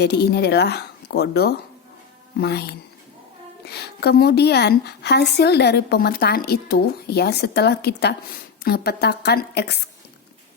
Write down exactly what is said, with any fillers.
Jadi ini adalah kodomain. Kemudian hasil dari pemetaan itu ya, setelah kita petakan X